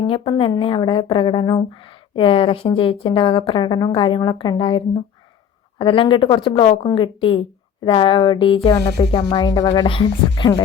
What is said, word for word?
ഇനിയിപ്പം തന്നെ അവിടെ പ്രകടനവും ഇലക്ഷൻ ജയിച്ചതിൻ്റെ വക പ്രകടനവും കാര്യങ്ങളൊക്കെ ഉണ്ടായിരുന്നു. അതെല്ലാം കേട്ട് കുറച്ച് ബ്ലോക്കും കിട്ടി. ഡി ജെ വന്നപ്പോഴേക്കും അമ്മായിൻ്റെ വക ഡാൻസൊക്കെ ഉണ്ടായി.